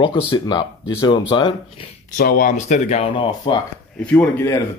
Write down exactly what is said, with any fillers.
rocker sitting up. Do you see what I'm saying? So um, instead of going, oh, fuck, if you want to get out of the